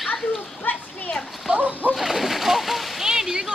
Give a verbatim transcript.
I'll do a butt stamp. Oh, oh, oh.